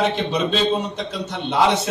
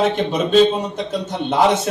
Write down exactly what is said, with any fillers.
ಬರಬೇಕು ಅನ್ನತಕ್ಕಂಥ ಲಾಲಸೆ